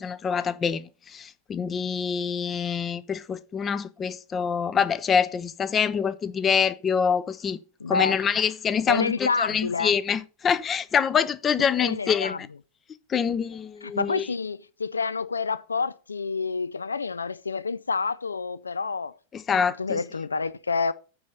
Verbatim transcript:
sono trovata bene. Quindi per fortuna su questo, vabbè, certo, ci sta sempre qualche diverbio, così come è Beh, normale che sia, noi è siamo tutto il giorno inevitabile. insieme, siamo poi tutto il giorno insieme, Sì. Ma poi quindi si, si creano quei rapporti che magari non avresti mai pensato, però tu mi esatto, hai detto, sì. mi pare che